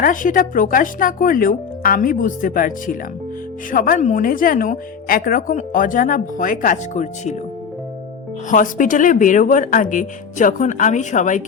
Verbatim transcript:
তারা সেটা প্রকাশ না করলেও আমি বুঝতে পারছিলাম সবার মনে যেন একরকম অজানা ভয় কাজ করছিল। হসপিটালে বেরোবার আগে যখন আমি সবাইকে